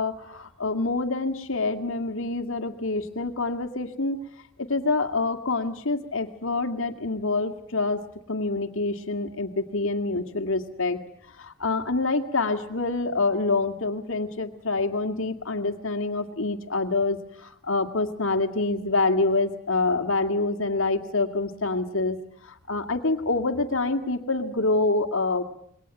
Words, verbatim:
uh, more than shared memories or occasional conversation. It is a, uh conscious effort that involves trust, communication, empathy, and mutual respect. Uh, unlike casual, uh, long-term friendship, thrive on deep understanding of each other's uh, personalities, values, uh, values, and life circumstances. Uh, I think over the time, people grow. Uh,